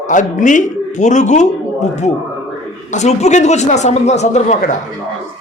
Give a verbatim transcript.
అగ్ని, పురుగు, ఉప్పు. అసలు ఉప్పుకి ఎందుకు వచ్చింది ఆ సందర్భం అక్కడ?